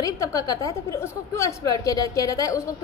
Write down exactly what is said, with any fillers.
गरीब तबका करता है तो फिर उसको क्यों एक्सप्लॉइट किया जाता है, उसको